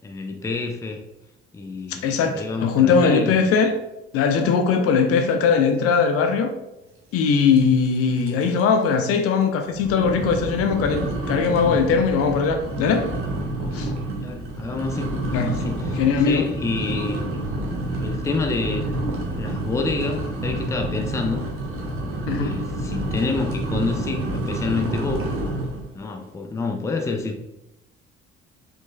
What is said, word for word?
en el I P F. Y exacto, nos juntamos en el I P F, yo te busco ahí por el I P F acá de la entrada del barrio y ahí nos vamos con aceite, tomamos un cafecito, algo rico, desayunemos, carguemos agua del termo y nos vamos por allá. ¿Dale? Dale, hagamos así. Claro, sí, generalmente. Sí, y el tema de las bodegas, ¿sabes qué estaba pensando? Uh-huh. Si tenemos que conducir, especialmente vos, no, no vamos a poder hacer así.